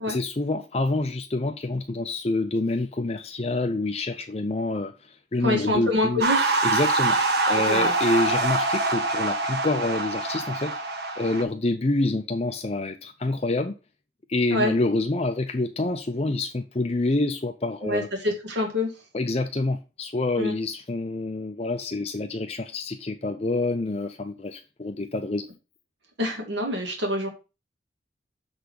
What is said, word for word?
Et c'est Ouais. souvent avant justement qu'ils rentrent dans ce domaine commercial où ils cherchent vraiment, heu, le Quand ils nombre sont un de peu moins vues connus? exactement, heu Ouais. et j'ai remarqué que pour la plupart, heu, des artistes en fait, heu, leurs débuts, ils ont tendance à être incroyables et Ouais. malheureusement avec le temps, souvent ils se font polluer soit par, Ouais, heu ça s'essouffle un peu. exactement, soit Mmh. ils se font voilà, c'est c'est la direction artistique qui est pas bonne, heu, enfin bref, pour des tas de raisons. Non, mais je te rejoins.